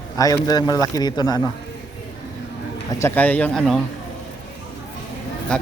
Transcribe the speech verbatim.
Ah, yung dalang malaki dito na ano. At saka yung ano,